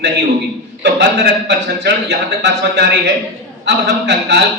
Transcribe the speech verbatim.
नहीं होगी। तो बंद रक्त पर छंचन, यहाँ तक बात समझ में आ रही है। अब हम कंकाल